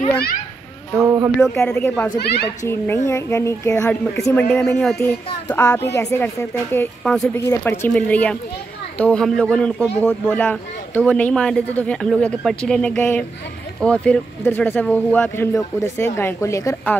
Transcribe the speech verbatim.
है। तो हम लोग कह रहे थे कि पाँच सौ रुपये की पर्ची नहीं है, यानी कि हर किसी मंडी में भी नहीं होती, तो आप ये कैसे कर सकते हैं कि पाँच सौ रुपये की इधर पर्ची मिल रही है। तो हम लोगों ने उनको बहुत बोला तो वो नहीं मान रहे थे, तो फिर हम लोग जाके पर्ची लेने गए और फिर उधर थोड़ा सा वो हुआ, फिर हम लोग उधर से गाय को लेकर आ